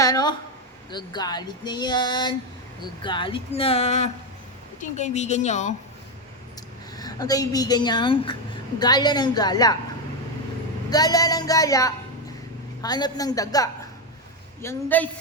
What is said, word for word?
Ano? Gagalit na yan. Gagalit na. Ito yung kaibigan niya, oh. Ang kaibigan niyang gala ng gala. Gala ng gala. Hanap ng daga. Yan guys.